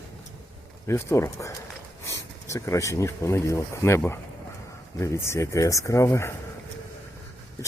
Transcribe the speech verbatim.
Вівторок. Це краще, ніж понеділок. Небо, дивіться, яке яскраве.